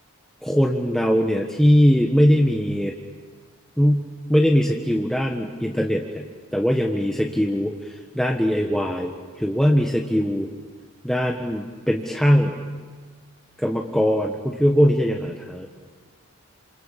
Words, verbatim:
คนเราเนี่ยที่ไม่ได้มีไม่ได้มีสกิลด้านอินเทอร์เน็ตเนี่ยแต่ว่ายังมีสกิลด้าน ดี ไอ วาย หรือว่ามีสกิลด้านเป็นช่างกรรมกรคุณคิดว่าพวกนี้จะยังหาทาง